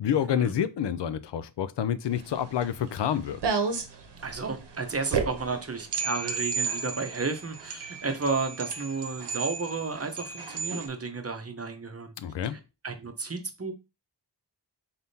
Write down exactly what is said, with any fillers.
Wie organisiert man denn so eine Tauschbox, damit sie nicht zur Ablage für Kram wird? Bells. Also, als erstes braucht man natürlich klare Regeln, die dabei helfen, etwa, dass nur saubere als auch funktionierende Dinge da hineingehören. Okay. Ein Notizbuch